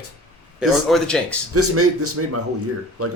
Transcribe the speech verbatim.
or, or the Jinx. This made this made my whole year. Like